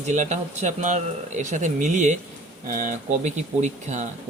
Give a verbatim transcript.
জেলাটা হচ্ছে আপনার এর সাথে মিলিয়ে কবে কি পরীক্ষা